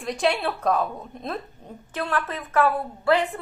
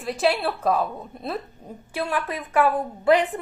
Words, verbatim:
звичайно, каву. Ну, Тьома пив каву без